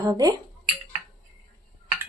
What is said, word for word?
হবে।